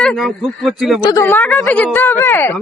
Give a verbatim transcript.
তো তোমার কাছে যেতে হবে।